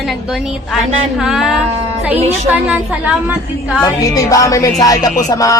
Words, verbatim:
Nag-donate ani ha. Sa inyo tanan, salamat ka. Ma'am Kitty, baka may mensahe ka po sa mga